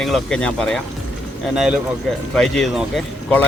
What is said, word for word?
കാര്യങ്ങളൊക്കെ ഞാൻ പറയാം. എന്നായാലും ഒക്കെ ട്രൈ ചെയ്ത് നോക്കേ. കൊള്ളാം.